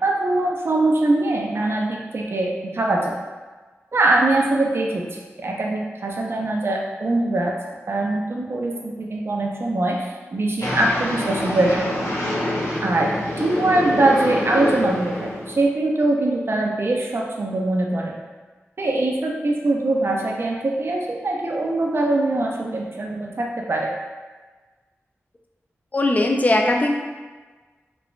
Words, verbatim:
বা ধরুন সমস্যা নিয়ে নানা দিক থেকে ভাবা যায়। না আমি আসলে দেখেছি একাধিক ভাষা জানা যায় বন্ধুরা আছে তারা নতুন পরিস্থিতি কিন্তু অনেক সময় বেশি আত্মবিশ্বাসী হয়ে থাকে। আর টিম ওয়ার্ক বা যে আলোচনাগুলো হয় সেগুলোতেও কিন্তু তারা বেশ স্বচ্ছন্দ মনে করে। তো এইসব কি শুধু ভাষা জ্ঞান থেকে আসে নাকি অন্য কারণেও আসলে বিষয়গুলো থাকতে পারে? বললেন যে একাধিক